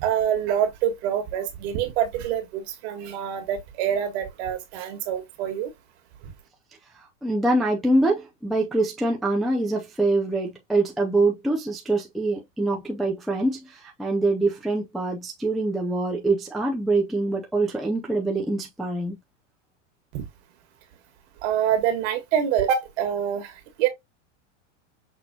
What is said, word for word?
a lot to progress. Any particular books from uh, that era that uh, stands out for you? The Nightingale by Christian Anna is a favorite. It's about two sisters i- in occupied France and their different paths during the war. It's heartbreaking but also incredibly inspiring. Uh, the Nightingale. Uh, yeah,